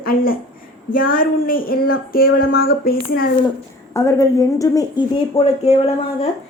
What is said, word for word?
அல்ல. யார் உன்னை எல்லாம் கேவலமாக பேசினார்களோ அவர்கள் என்றுமே இதே போல கேவலமாக